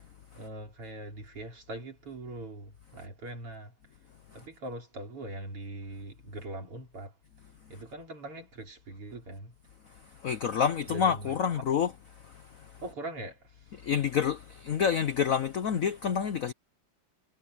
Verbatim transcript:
uh, kayak di Fiesta gitu bro. Nah itu enak. Tapi kalau setahu gue yang di Gerlam Unpad itu kan kentangnya crispy gitu kan. Woi Gerlam itu Dan mah kurang bro. Oh kurang ya? Yang di Ger enggak yang di Gerlam itu kan dia kentangnya dikasih